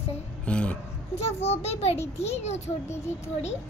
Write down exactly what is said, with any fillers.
से। जब वो भी बड़ी थी, जो छोटी थी थोड़ी,